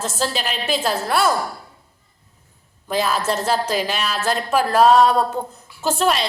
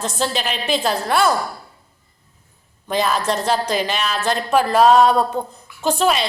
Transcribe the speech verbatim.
आता संध्याकाळी पेजाच लाव. मग आजार जातोय नाही, आजारी पडला बापू कसं व्हायचं.